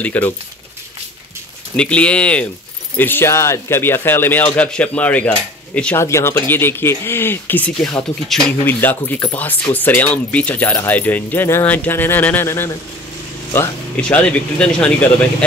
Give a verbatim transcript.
करो। निकलिए। इरशाद कभी ख्याल में आओ गपशप मारेगा। इरशाद यहाँ पर ये देखिए किसी के हाथों की छिड़ी हुई लाखों की कपास को सरेआम बेचा जा रहा है। इरशाद विक्ट्री का निशानी कर रहा है।